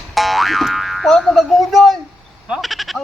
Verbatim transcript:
Wala magagunay. Ha?